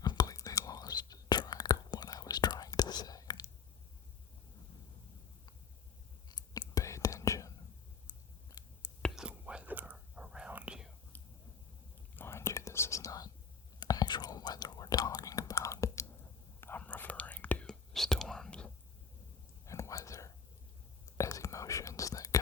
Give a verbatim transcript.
completely lost track of what I was trying to say. Pay attention to the weather around you. Mind you, this is not actual weather we're talking about. I'm referring to storms and weather as emotions that